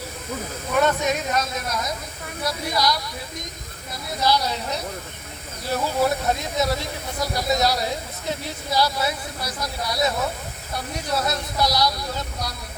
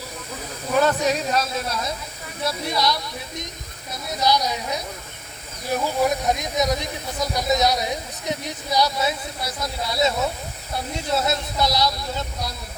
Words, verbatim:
थोड़ा सा ही ध्यान देना है, जब भी आप खेती करने जा रहे हैं, गेहूँ बोले खरीफ या रबी की फसल करने जा रहे हैं, उसके बीच में आप बैंक से पैसा निकाले हो, तभी जो है उसका लाभ जो है प्रदान